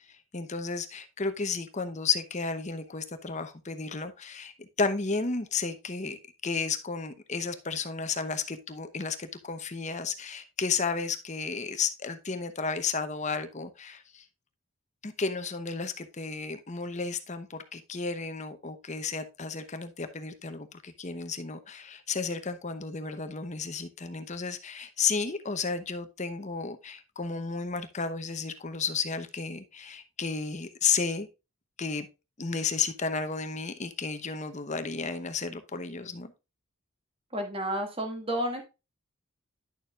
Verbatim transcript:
Entonces, creo que sí, cuando sé que a alguien le cuesta trabajo pedirlo, eh, también sé que que es con esas personas a las que tú en las que tú confías, que sabes que s tiene atravesado algo, que no son de las que te molestan porque quieren o o que se a acercan a ti a pedirte algo porque quieren, sino se acercan cuando de verdad lo necesitan. Entonces, sí, o sea, yo tengo como muy marcado ese círculo social que que sé que necesitan algo de mí y que yo no dudaría en hacerlo por ellos, ¿no? Pues nada, son dones